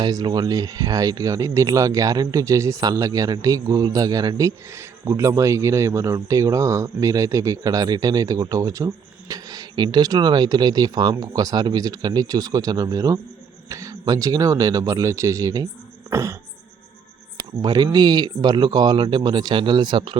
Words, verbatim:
సైజులో only height కానీ దీంట్లో గ్యారంటీ వచ్చేసి సన్ల గ్యారంటీ, గూద గ్యారంటీ, గుడ్ల మైగిన ఏమైనా ఉంటే కూడా మీరైతే ఇక్కడ రిటర్న్ అయితే కొట్టవచ్చు. ఇంట్రెస్ట్ ఉన్న రైతులు అయితే ఈ ఫామ్కి ఒకసారి విజిట్ కండి, చూసుకోవచ్చు అన్న. మీరు మంచిగానే ఉన్నాయి నా బర్రెలు వచ్చేసి. మరిన్ని బర్రెలు కావాలంటే మన ఛానల్ని సబ్స్క్రైబ్